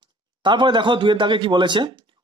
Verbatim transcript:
তারপরে দেখো দুইয়ের দাগে কি বলেছে,